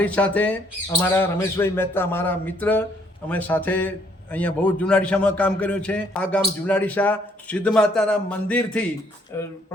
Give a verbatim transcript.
સાથે અમારા રમેશભાઈ મહેતા અમારા મિત્ર, અમે સાથે અહીંયા બહુ જુનાડીસામાં કામ કર્યું છે. આ ગામ જુનાડીસા સિદ્ધ માતાના મંદિરથી